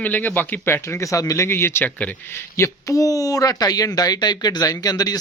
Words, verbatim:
मिलेंगे, बाकी पैटर्न के साथ मिलेंगे। ये चेक करें, ये पूरा टाई एंड डाई टाइप के डिजाइन के अंदर ये